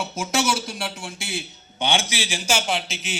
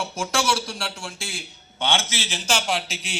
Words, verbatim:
పుట్టగొడుతున్నటువంటి భారతీయ జనతా పార్టీకి